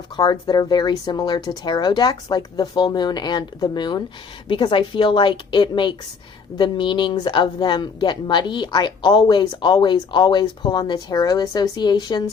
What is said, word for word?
cards that are very similar to tarot decks, like the full moon and the moon, because I feel like it makes the meanings of them get muddy. I always, always, always pull on the tarot associations